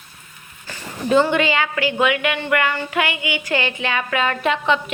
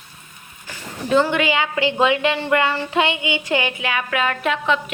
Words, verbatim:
ડુંગળી આપણી golden brown થઈ ગઈ છે એટલે આપણે અડધા કપ